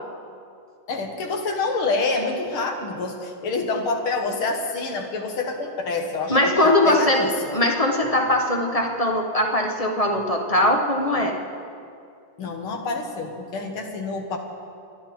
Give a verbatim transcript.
É, porque você não lê, é muito rápido. Você, eles dão um papel, você assina, porque você está com pressa. Eu acho mas, quando você, mas quando você está passando o cartão, apareceu o valor total, como é? Não, não apareceu, porque a gente assinou o papel.